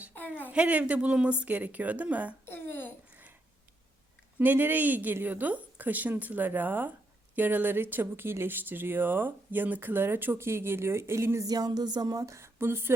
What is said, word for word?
Evet. Her evde bulunması gerekiyor değil mi? Evet. Nelere iyi geliyordu? Kaşıntılara, yaraları çabuk iyileştiriyor, yanıklara çok iyi geliyor. Eliniz yandığı zaman bunu sürekli